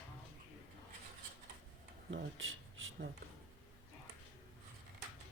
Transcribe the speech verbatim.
Notch, snug.